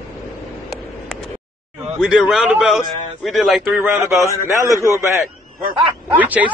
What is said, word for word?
We did roundabouts. We did like three roundabouts. Now look who we're back. We chased.